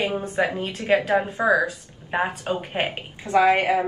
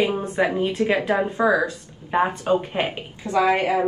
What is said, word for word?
things that need to get done first, that's okay. Because I am